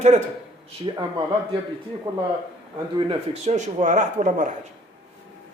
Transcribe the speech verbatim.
ثلاثة شي ان مالاد ديابيتيك ولا عنده اون انفيكسيون، شوفوها راحت ولا ما راحتش.